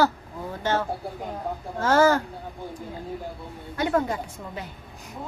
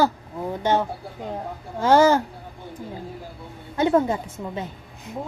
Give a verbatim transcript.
Oo daw. Oo. Ano bang gatas mo, be?